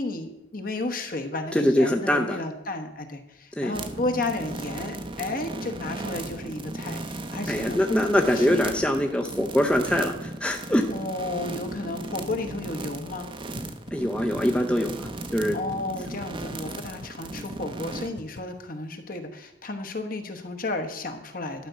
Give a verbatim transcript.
你里面有水把那个对对对，很淡的。盐的味道淡哎，对，然对。后多加点盐，哎，这拿出来就是一个菜，而且哎呀，那那那感觉有点儿像那个火锅儿涮菜了。哦，有可能火锅里头有油吗？哎，有啊有啊，一般都有啊，就是哦，这样子，我不大常吃火锅，所以你说的可能是对的，他们说不定就从这儿想出来的。